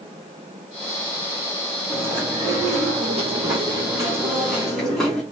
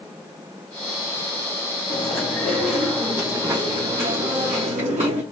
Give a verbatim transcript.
(no speech)